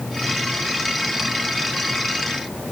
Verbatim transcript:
(no speech)